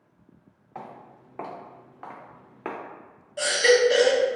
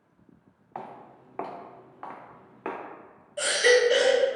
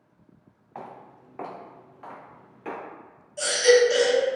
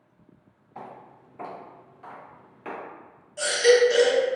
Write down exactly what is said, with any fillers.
(no speech)